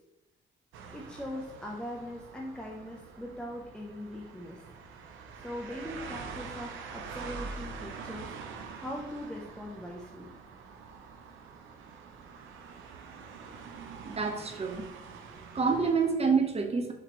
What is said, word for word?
It shows awareness and kindness without any weakness. So, daily practice of observation teaches how to respond wisely. That's true. Compliments can be tricky sometimes.